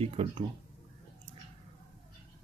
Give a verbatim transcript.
equal to